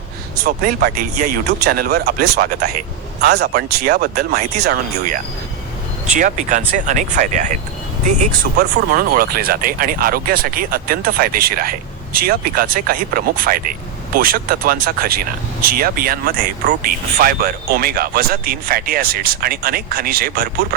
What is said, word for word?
स्वप्नील पाटील या यूट्यूब चॅनलवर आपले स्वागत आहे। आज आपण चियाबद्दल माहिती जाणून घेऊया। चिया पिकांचे अनेक फायदे आहेत। ते एक सुपरफूड म्हणून ओळखले जाते आणि आरोग्यासाठी अत्यंत फायदेशीर आहे। चिया पिकाचे काही प्रमुख फायदे। पोषक तत्वांचा खजिना। चिया बियांमध्ये प्रोटीन, फायबर, ओमेगा वजा तीन फॅटी ऍसिड्स आणि अनेक खनिजे भरपूर